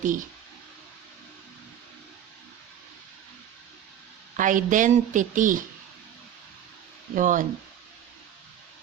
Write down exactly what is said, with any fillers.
Identity. Yun.